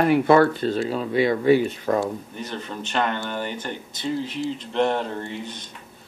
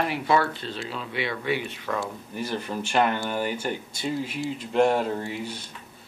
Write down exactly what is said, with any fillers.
Mining cartridges are going to be our biggest problem. These are from China. They take two huge batteries